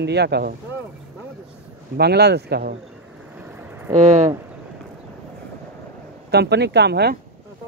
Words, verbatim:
India का हो, बांग्लादेश का हो। कंपनी का काम है।